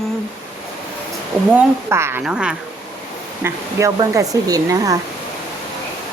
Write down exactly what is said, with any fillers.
อุโมงค์ป่าเนาะค่ะนะเดี๋ยวเบิ่งกันสิเห็นนะคะ